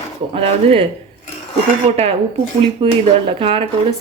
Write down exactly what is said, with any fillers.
அதாவது உப்பு போட்ட உப்பு புளிப்பு இதெல்லாம் காரத்தோடு